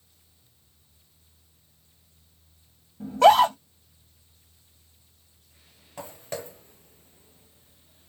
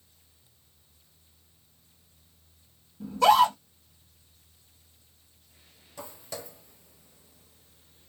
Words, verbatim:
(no speech)